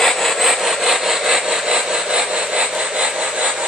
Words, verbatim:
(no speech)